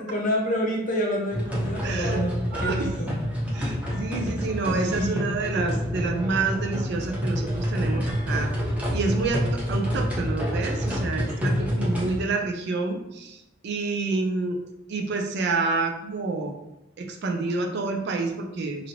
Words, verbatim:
Con hambre ahorita y hablando de comida. Sí, sí, sí, no, esa es una de las, de las más deliciosas que nosotros tenemos acá. Y es muy autóctono, ¿ves? O sea, está como muy de la región y, y pues se ha como expandido a todo el país porque